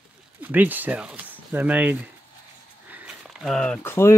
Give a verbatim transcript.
beach towels. They made uh, Clue